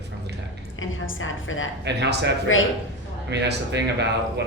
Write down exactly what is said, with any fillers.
from the tech. And how sad for that. And how sad for right? that. I mean, that's the thing about what